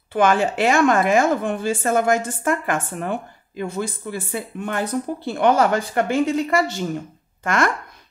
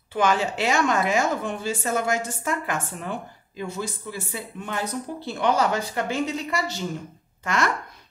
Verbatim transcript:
toalha é amarela, vamos ver se ela vai destacar, senão eu vou escurecer mais um pouquinho. Ó lá, vai ficar bem delicadinho, tá?